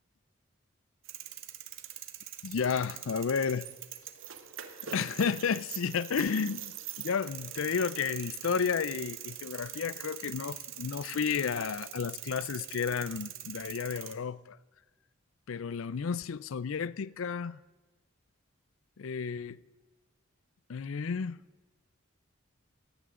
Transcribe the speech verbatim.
Ya, a ver. Sí, ya, ya te digo que historia y, y geografía creo que no, no fui a, a las clases que eran de allá de Europa, pero la Unión Sio- Soviética, eh, eh,